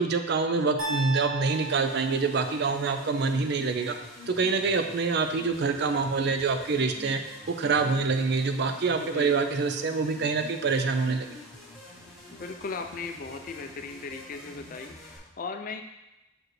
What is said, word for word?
जब काम में वक्त आप नहीं निकाल पाएंगे, जब बाकी कामों में आपका मन ही नहीं लगेगा, तो कहीं ना कहीं अपने आप ही जो घर का माहौल है, जो आपके रिश्ते हैं वो ख़राब होने लगेंगे, जो बाकी आपके परिवार के सदस्य हैं वो भी कहीं ना कहीं परेशान होने लगेंगे। बिल्कुल, आपने बहुत ही बेहतरीन तरीके से बताई। और मैं